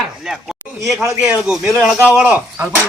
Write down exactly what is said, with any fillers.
એક હળગે હળગું મેલો હળગાવ વાળો